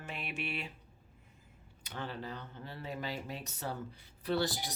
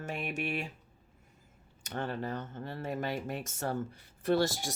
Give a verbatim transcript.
maybe. I don't know. And then they might make some foolish decisions.